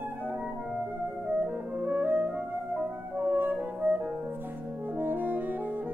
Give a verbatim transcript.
(no speech)